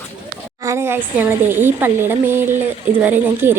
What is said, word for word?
അങ്ങനെ ഗൈസ് ഞങ്ങളിത് ഈ പള്ളിയുടെ മേളിൽ ഇതുവരെ ഞാൻ കയറി